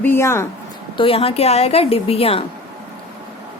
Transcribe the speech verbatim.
डिबियाँ, तो यहाँ क्या आएगा डिबियाँ।